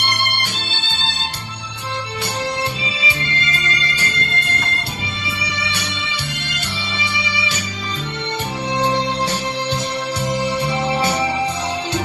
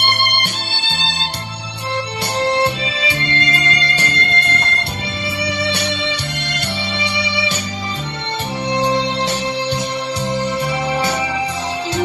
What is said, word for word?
(no speech)